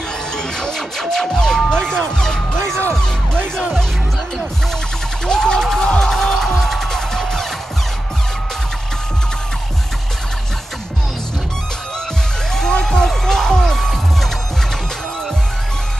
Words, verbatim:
Laser! Laser! Laser! What the fuck? What the fuck?